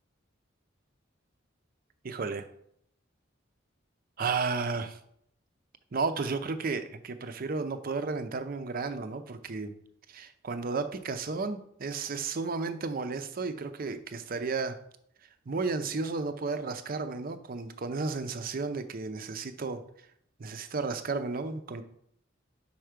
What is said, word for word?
Híjole. Ah, no, pues yo creo que, que prefiero no poder reventarme un grano, ¿no? Porque cuando da picazón es, es sumamente molesto y creo que, que estaría muy ansioso de no poder rascarme, ¿no? Con, con esa sensación de que necesito, necesito rascarme, ¿no? Con,